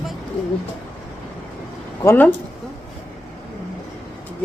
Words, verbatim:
করলাম